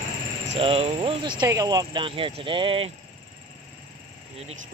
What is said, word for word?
So we'll just take a walk down here today and explore.